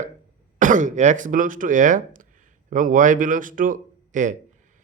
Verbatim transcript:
x belongs to এ এবং Y belongs to A